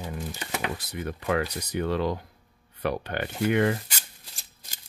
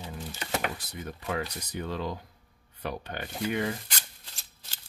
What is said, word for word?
and what looks to be the parts. I see a little felt pad here,